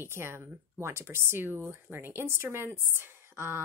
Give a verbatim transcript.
make him want to pursue learning instruments. Um,